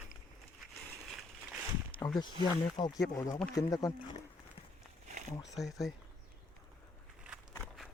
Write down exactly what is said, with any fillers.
เอาจะเคลียร์ไม่เฝ้าเก็บออกดอกมันเก็บแต่ก่อนอ๋อใส่ใส่